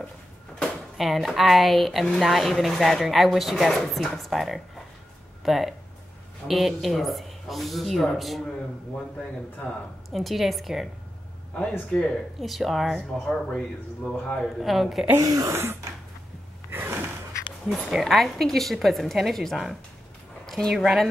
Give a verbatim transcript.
And I am not even exaggerating. I wish you guys could see the spider, but it is huge. I'm just start one thing at a time. And T J's scared. I ain't scared. Yes, you are. My heart rate is a little higher than okay. He's scared. I think you should put some tennis shoes on. Can you run in